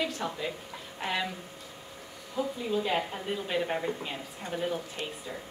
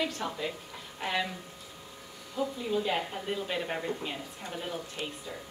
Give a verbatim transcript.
Big topic. Um, hopefully we'll get a little bit of everything in. It's kind of a little taster.